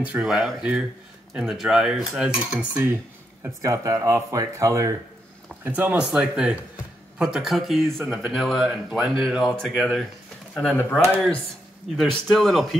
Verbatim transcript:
throughout here in the dryers. As you can see, it's got that off-white color. It's almost like they put the cookies and the vanilla and blended it all together. And then the briars, there's still little pieces